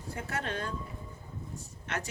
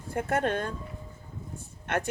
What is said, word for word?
색깔은 아직